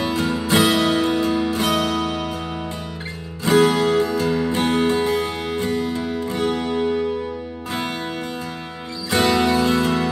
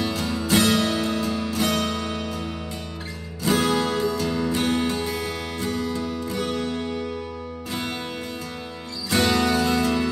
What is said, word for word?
(no speech)